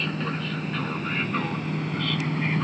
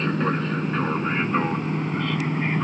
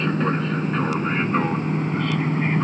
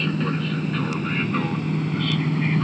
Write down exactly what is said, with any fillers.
What is it, tornado?